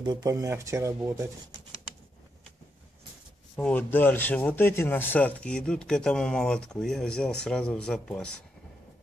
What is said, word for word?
чтобы помягче работать. Вот дальше. Вот эти насадки идут к этому молотку. Я взял сразу в запас.